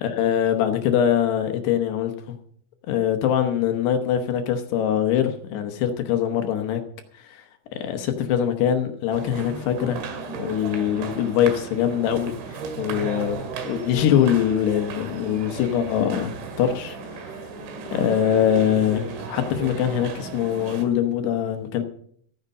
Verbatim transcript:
آه بعد كده ايه تاني عملته؟ آه طبعا النايت لايف هناك يا اسطى غير، يعني سيرت كذا مرة هناك. آه سيرت في كذا مكان، الأماكن هناك فجرة، والفايبس جامدة أوي، وال- والدي جي وال- والموسيقى طرش. آه حتى في مكان هناك اسمه جولدن بودا، مكان